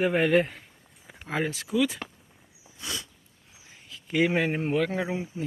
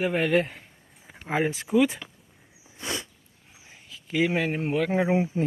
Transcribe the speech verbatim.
Mittlerweile alles gut. Ich gehe meine Morgenrunden